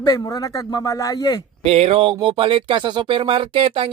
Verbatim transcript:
Be, mura na kag mamalaye. Pero mo palit ka sa supermarket ang